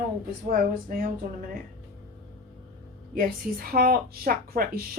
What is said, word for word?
Oh, as well, wasn't he? Hold on a minute. Yes, his heart chakra is